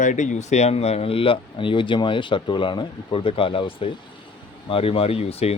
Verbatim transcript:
ആയിട്ട് യൂസ് ചെയ്യാൻ നല്ല അനുയോജ്യമായ ഷർട്ടുകളാണ് ഇപ്പോഴത്തെ കാലാവസ്ഥയിൽ മാറി മാറി യൂസ് ചെയ്യുന്നത്.